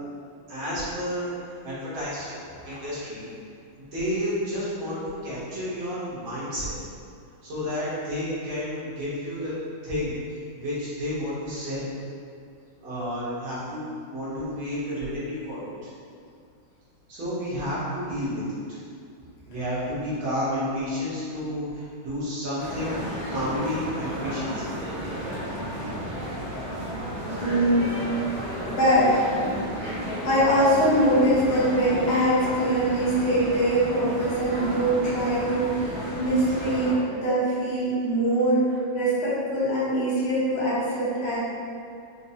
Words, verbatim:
as per advertised industry, they just want to capture your mindset so that they can give you the thing which they want to sell, or have to want to make revenue for it. So we have to deal with it. We have to be calm and patience to do something calmly and patiently. But I also noticed that when ads clearly state their purpose and don't try to mislead, them feel more respectful and easier to accept.